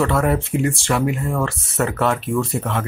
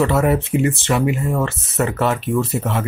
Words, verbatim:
अठारह ऐप्स की लिस्ट शामिल है और सरकार की ओर से कहा